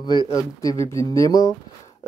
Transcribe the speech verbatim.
det vil blive nemmere